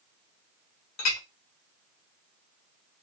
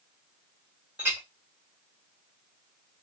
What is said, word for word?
(no speech)